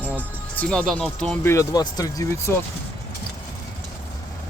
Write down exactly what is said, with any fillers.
От, ціна даного автомобіля двадцять три дев'ятсот.